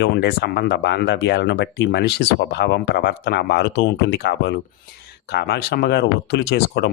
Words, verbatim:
ఉండే సంబంధ బాంధవ్యాలను బట్టి మనిషి స్వభావం ప్రవర్తన మారుతూ ఉంటుంది కాబోలు. కామాక్షమ్మ గారు ఒత్తులు చేసుకోవడం